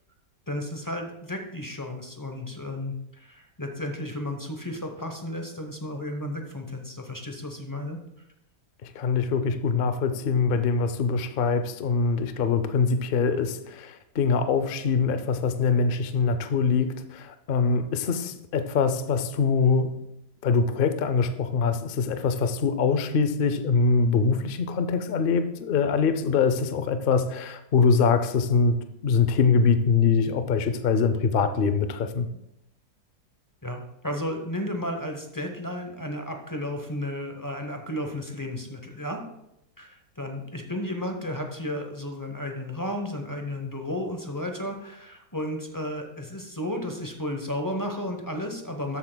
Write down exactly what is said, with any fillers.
Das ist halt weg, die Chance. Und, ähm, letztendlich, wenn man zu viel verpassen lässt, dann ist man auch irgendwann weg vom Fenster. Verstehst du, was ich meine? Ich kann dich wirklich gut nachvollziehen bei dem, was du beschreibst. Und ich glaube, prinzipiell ist Dinge aufschieben etwas, was in der menschlichen Natur liegt. Ähm, ist es etwas, was du, weil du Projekte angesprochen hast, ist es etwas, was du ausschließlich im beruflichen Kontext erlebt, äh, erlebst? Oder ist es auch etwas, wo du sagst, das sind, sind Themengebieten, die dich auch beispielsweise im Privatleben betreffen? Ja, also nimm dir mal als Deadline eine abgelaufene, äh, ein abgelaufenes Lebensmittel, ja? Dann, ich bin jemand, der hat hier so seinen eigenen Raum, sein eigenes Büro und so weiter. Und äh, es ist so, dass ich wohl sauber mache und alles, aber